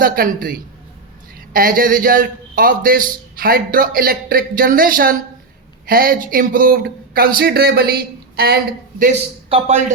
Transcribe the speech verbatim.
the country. As a result of this, hydroelectric generation has improved considerably, and this coupled